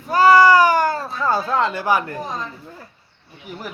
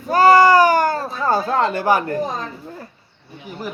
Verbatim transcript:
ว้าวข้าวสะอาดเลยบ้านนี่